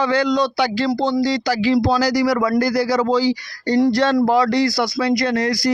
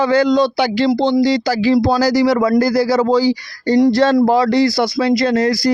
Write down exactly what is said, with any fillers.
వేల్లో తగ్గింపు ఉంది. తగ్గింపు అనేది మీరు బండి దగ్గర పోయి ఇంజన్, బాడీ, సస్పెన్షన్, ఏసీ